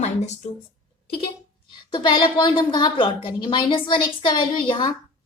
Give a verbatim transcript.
Minus two. ठीक है, तो पहला पॉइंट हम कहाँ प्लॉट करेंगे, माइनस वन एक्स का वैल्यू है यहाँ,